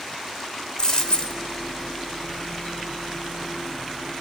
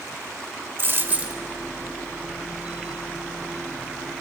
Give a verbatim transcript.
(no speech)